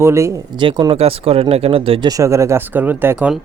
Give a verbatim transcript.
বলি যে কোনো কাজ করেন না কেন ধৈর্য সহকারে কাজ করবেন। তো এখন